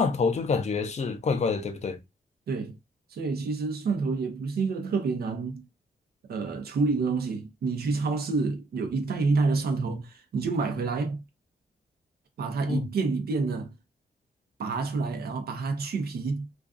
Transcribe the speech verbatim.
蒜头就感觉是怪怪的，对不对？对，所以其实蒜头也不是一个特别难呃处理的东西。你去超市有一袋一袋的蒜头，你就买回来，把它一嗯遍一遍的拔出来，然后把它去皮，